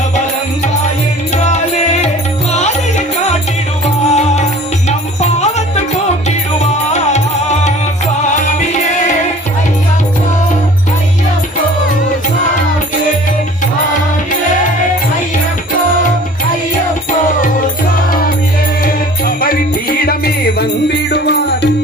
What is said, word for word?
வந்திடுவார்